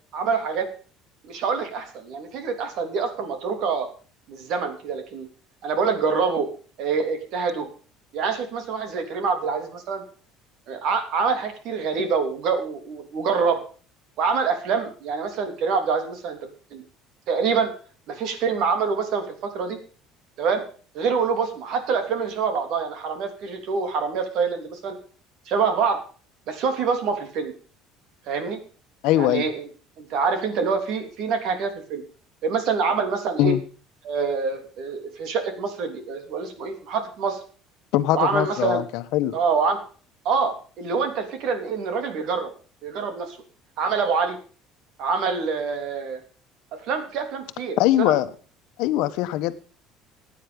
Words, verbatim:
عمل حاجات مش هقول لك احسن، يعني فكره احسن دي اصلا متروكه للزمن كده، لكن انا بقول لك جربوا اجتهدوا. يعني شايف مثلا واحد زي كريم عبد العزيز مثلا عمل حاجات كتير غريبه وجرب وعمل افلام. يعني مثلا كريم عبد العزيز مثلا انت تقريبا ما فيش فيلم عمله مثلا في الفتره دي تمام غير وله بصمه، حتى الافلام اللي شبه بعضها، يعني حراميه في كي جي اتنين وحراميه في تايلاند مثلا شبه بعض بس هو في بصمه في الفيلم، فاهمني؟ ايوه يعني ايوه انت عارف انت اللي هو في في نكهه كده في الفيلم. مثلا عمل مثلا ايه آه في شقه مصر ولا اسمه ايه في محطه مصر، في محطه مصر مثلا كان حلو اه وعمل اه اللي هو انت الفكره ان, إن الراجل بيجرب بيجرب نفسه. عمل ابو علي، عمل آه افلام في افلام كتير. ايوه ايوه في حاجات